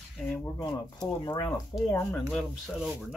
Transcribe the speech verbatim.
and we're going to pull them around a form and let them set overnight.